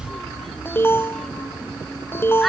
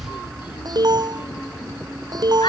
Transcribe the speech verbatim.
(no speech)